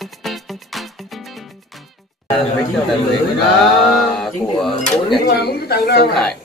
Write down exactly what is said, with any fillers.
Với cái từ đó của cô nhà chị Phương Hải.